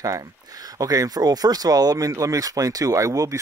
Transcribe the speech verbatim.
time. Okay, and for, well, first of all, let me let me explain too. I will be